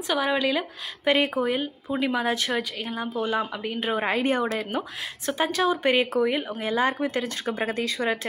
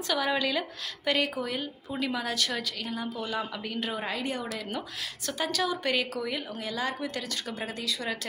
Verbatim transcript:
So வர வழியில் பெரிய கோயில், பூண்டி மாதா சர்ச் இங்கெல்லாம் போகலாம் அப்படின்ற ஒரு ஐடியாவோட இருந்தோம். ஸோ தஞ்சாவூர் பெரிய கோயில் அவங்க எல்லாருக்குமே தெரிஞ்சிருக்க பிரகதீஸ்வரர்